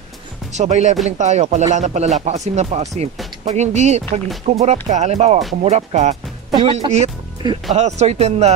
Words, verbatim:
Sabay leveling tayo, palala na palala, paasim na paasim. Pag hindi, pag kumurap ka, halimbawa, kumurap ka, you will eat a certain uh,